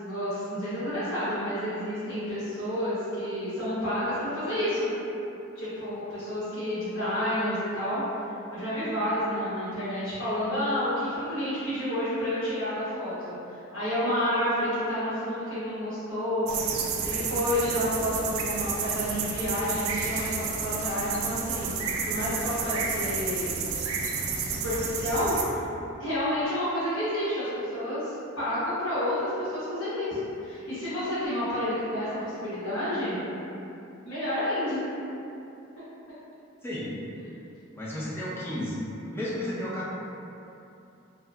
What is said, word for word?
Gosto, não sei se você sabe, mas existem pessoas que são pagas pra fazer isso. Tipo, pessoas que designers e tal. Eu já vi vários na na internet falando: "Ah, o que que o cliente pediu hoje pra eu tirar da foto?". Aí é uma árvore que tá no fundo que ele não gostou, ele foi tirar uma foto numa paisagem de viagem, ele tirou uma foto pra trás. Então, assim, por mais que possa parecer superficial, realmente é uma coisa que existe, as pessoas pagam pra outras pessoas fazerem isso. E se você tem um aparelho que dá essa possibilidade, melhor ainda. Sim, mas se você tem o quinze, mesmo que você tenha o ca